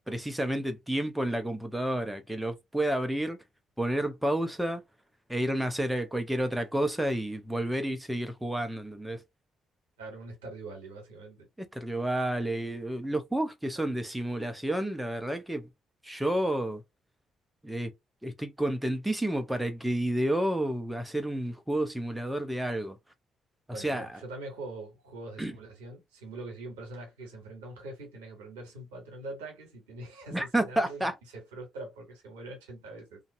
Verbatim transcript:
precisamente tiempo en la computadora, que lo pueda abrir, poner pausa e irme a hacer eh, cualquier otra cosa y volver y seguir jugando, ¿entendés? Claro, un Stardew Valley, básicamente. Este Valley, los juegos que son de simulación, la verdad que yo eh, estoy contentísimo para el que ideó hacer un juego simulador de algo. O Bueno, yo, yo sea, también juego juegos de simulación. Simulo que soy un personaje que se enfrenta a un jefe y tiene que aprenderse un patrón de ataques y tiene que asesinarlo y se frustra porque se muere ochenta veces.